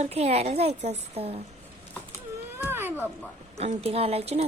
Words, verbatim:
खेळायला जायचं असतं. नाही बाबा, अंगठी घालायची ना.